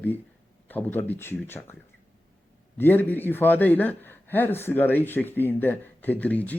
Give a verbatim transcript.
bir tabuda bir çivi çakıyor. Diğer bir ifadeyle her sigarayı çektiğinde tedrici